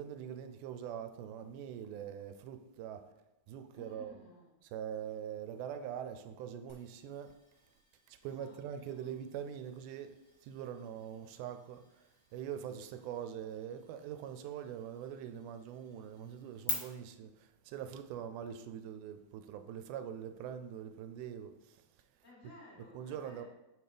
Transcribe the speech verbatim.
Gli ingredienti che ho usato, miele, frutta, zucchero, se raga raga, sono cose buonissime. Ci puoi mettere anche delle vitamine così ti durano un sacco. E io faccio queste cose e da quando ho voglia vado lì e ne mangio una, ne mangio due, sono buonissime. Se la frutta va male subito purtroppo, le fragole le prendo, le prendevo. Dopo un giorno